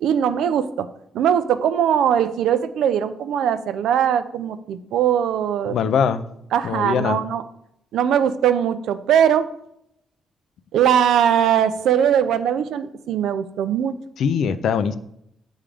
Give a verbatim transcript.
y no me gustó. No me gustó como el giro ese que le dieron como de hacerla como tipo... Malvada. Ajá, no, no, no me gustó mucho, pero la serie de WandaVision sí me gustó mucho. Sí, está buenísimo.